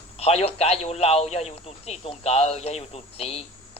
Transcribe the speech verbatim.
Họ yêu cá yêu lâu, yêu tụt gì tụt cờ, yêu tụt gì.